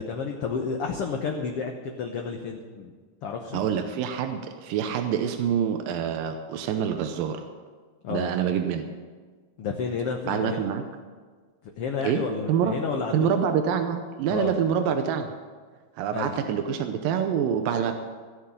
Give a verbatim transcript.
جملي. طب احسن مكان بيبيع الكبده الجملي فين؟ تعرفش؟ هقول لك، في حد في حد اسمه آه، اسامه الجزار، ده اه انا بجيب منه. ده فين؟ هنا في بعد ما اقفل المكان؟ معاك، هنا يعني ايه، في ولا هنا المربع ولا في عندكم؟ المربع بتاعنا، لا لا لا، في اه المربع بتاعنا. هبقى ابعت حلو. لك اللوكيشن بتاعه بعد ما